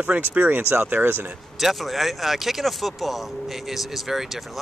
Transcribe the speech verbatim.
Different experience out there, isn't it? Definitely. I, uh, kicking a football is, is very different.